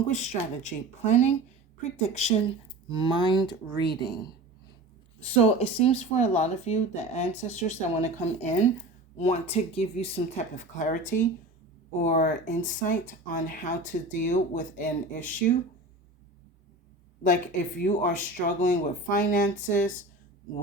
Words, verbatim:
language strategy, planning, prediction, mind reading. So it seems for a lot of you, the ancestors that want to come in want to give you some type of clarity or insight on how to deal with an issue. Like if you are struggling with finances,